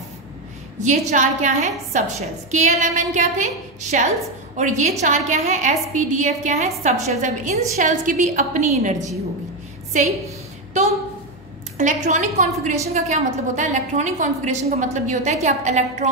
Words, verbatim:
ये चार क्या है, सब शेल्स। के एल एम एन क्या थे, शेल्स, और ये चार क्या है, एस पी डी एफ क्या है, सब शेल्स। अब इन शेल्स की भी अपनी एनर्जी होगी, सही। तो इलेक्ट्रॉनिक कॉन्फ़िगरेशन का क्या मतलब होता है, इलेक्ट्रॉनिक कॉन्फ़िगरेशन का मतलब ये होता है कि आप इलेक्ट्रॉन